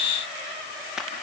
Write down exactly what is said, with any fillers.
(no speech)